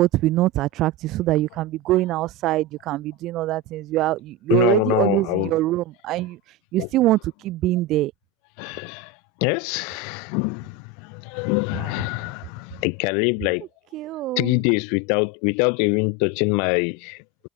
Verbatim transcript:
what will not attract you so that you can be going outside, you can be doing other things. You are you, you're No, already no, always I in would. your room and you, you still want to keep being there. Yes, I can live like Okay, three oh. days without without even touching my